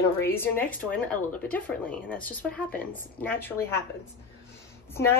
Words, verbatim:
Raise your next one a little bit differently, and that's just what happens. Naturally happens. It's not